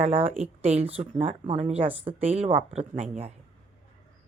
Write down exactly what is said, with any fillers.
त्याला एक तेल सुटणार म्हणून मी जास्त तेल वापरत नाही आहे.